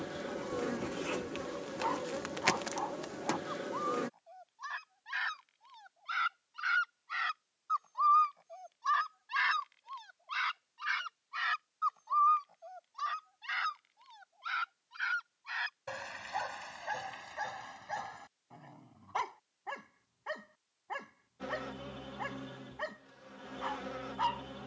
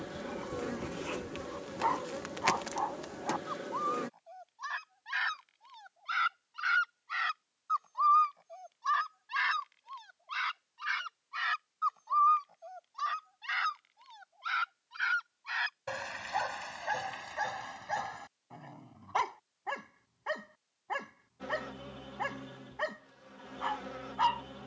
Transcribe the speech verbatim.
(no speech)